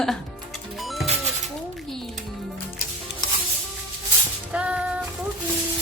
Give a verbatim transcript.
예, 고기. 짠, 고기.